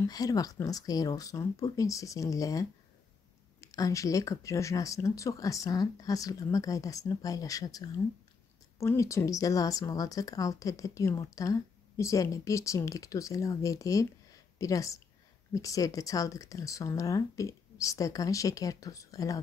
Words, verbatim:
Hər vaxtınız xeyir olsun. Bugün sizinlə Anjelika pirojnasının çox asan hazırlama qaydasını paylaşacağım. Bunun üçün bizə lazım olacaq altı ədəd yumurta, üzərinə bir çimdik duz əlavə edib, biraz mikserde çaldıktan sonra bir stəkan şəkər tozu əlavə